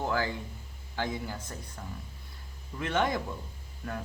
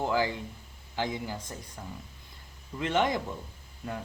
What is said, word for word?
ay ayon nga sa isang reliable na